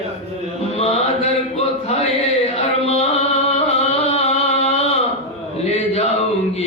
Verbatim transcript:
मादर को था ये अरमान ले जाऊंगी